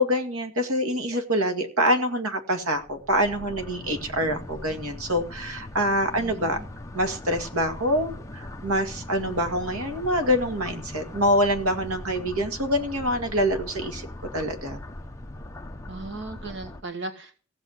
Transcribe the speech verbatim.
Ako ganyan, kasi iniisip ko lagi, paano kung nakapasa ako, paano kung naging H R ako, ganyan. So, ah, ano ba, mas stress ba ako, mas ano ba ako ngayon, yung mga gano'ng mindset. Mawawalan ba ako ng kaibigan, so gano'n yung mga naglalaro sa isip ko talaga. Ah, gano'n pala.